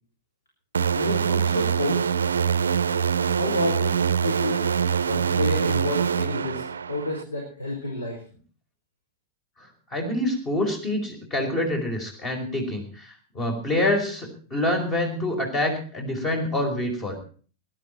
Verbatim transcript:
I believe sports teach calculated risk and taking. Uh, players learn when to attack, defend, or wait for it.